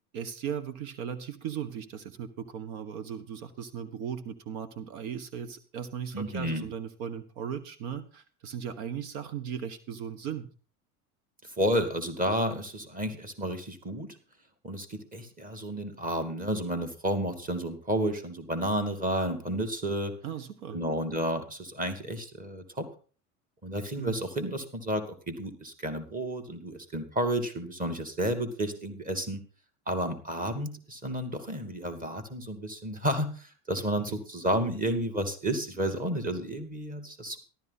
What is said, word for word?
Er ist ja wirklich relativ gesund, wie ich das jetzt mitbekommen habe. Also, du sagtest, ne, Brot mit Tomate und Ei ist ja jetzt erst mal nichts Verkehrtes und Mhm. deine Freundin Porridge, ne? Das sind ja eigentlich Sachen, die recht gesund sind. Voll, also da ist es eigentlich erst mal richtig gut und es geht echt eher so in den Abend, ne? Also, meine Frau macht sich dann so 'n Porridge, dann so Banane rein, 'n paar Nüsse. Ah, super. Genau, und da ist es eigentlich echt, äh, top. Und da kriegen wir es auch hin, dass man sagt: „Okay, du isst gerne Brot und du isst gern Porridge. Wir müssen auch nicht dasselbe Gericht irgendwie essen.“ Aber am Abend ist dann dann doch irgendwie die Erwartung so 'n bisschen da, dass man dann so zusammen irgendwie was isst. Ich weiß auch nicht, also irgendwie hat sich das